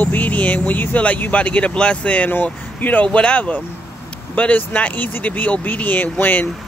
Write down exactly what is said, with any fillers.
obedient when you feel like you about to get a blessing or, you know, whatever. But it's not easy to be obedient when